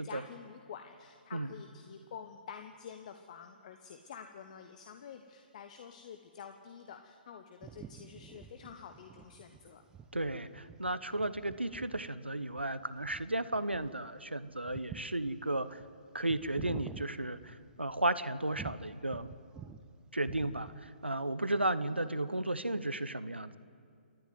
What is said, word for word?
家庭旅馆，它可以嗯。提供单间的房，而且价格呢，也相对来说是比较低的，那我觉得这其实是非常好的一种选择。对，那除了这个地区的选择以外，可能时间方面的选择也是一个可以决定你就是，呃，花钱多少的一个决定吧。呃，我不知道您的这个工作性质是什么样子？